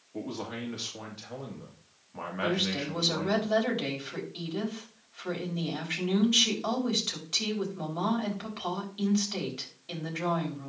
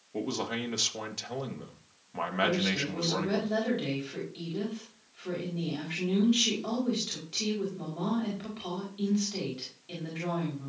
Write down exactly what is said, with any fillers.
What was the hyena swine telling them? My Thursday imagination was was a red running. letter day for Edith, for in the afternoon she always took tea with mamma and papa in state in the drawing room.